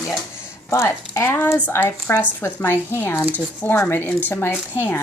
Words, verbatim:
yet. But as I pressed with my hand to form it into my pan,